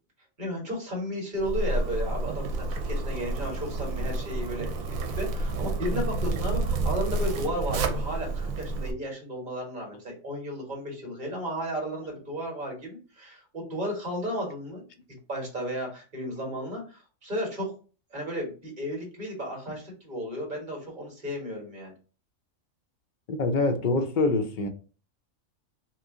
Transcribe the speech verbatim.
Değil mi? Hani, çok samimi işler oluyor ya böyle abi adam mesela kırk yaşına gelmiş ama çok samimi her şeyi böyle gibi. Ama birine bakıyorsun abi aralarında böyle duvar var gibi. Hâlâ kırk yaşında elli yaşında olmalarına rağmen mesela on yıllık on beş yıllık evli ama hâlâ aralarında bir duvar var gibi. O duvarı kaldıramadın mı ilk başta veya ne bileyim zamanla bu sefer çok hani böyle bir evlilik gibi değil bir arkadaşlık gibi oluyor. Ben de o çok onu sevmiyorum yani. Evet evet doğru söylüyorsun ya.